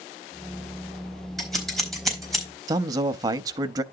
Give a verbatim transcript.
Some Zoophytes were